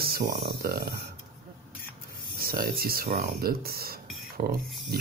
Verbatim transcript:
One of the sides is rounded for